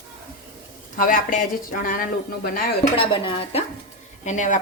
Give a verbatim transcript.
હવે આપણે આજે ચણાના લોટનો બનાવ્યો ઢોકળા બનાવ્યા હતા એને